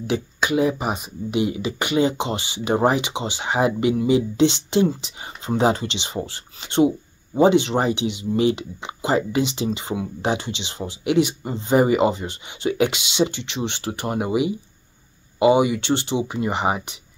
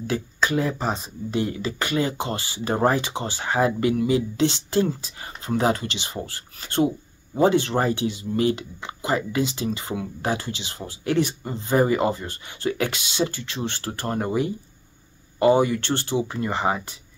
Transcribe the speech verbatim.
the clear path, the, the clear course, the right course had been made distinct from that which is false. So what is right is made quite distinct from that which is false. It is very obvious. So except you choose to turn away or you choose to open your heart,